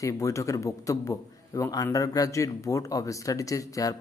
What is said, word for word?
সেই বৈঠকের বক্তব্য এবং under graduate board of স্টাডিজের chair